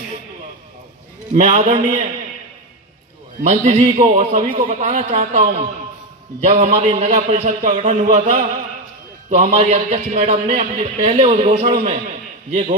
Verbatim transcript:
मैं आदरणीय मंत्री जी को और सभी को बताना चाहता हूं, जब हमारी नगर परिषद का गठन हुआ था तो हमारी अध्यक्ष मैडम ने अपने पहले उद्घोषण में ये